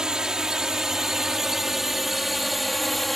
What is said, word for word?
(no speech)